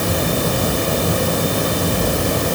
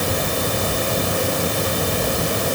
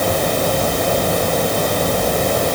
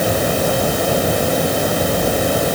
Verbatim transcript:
(no speech)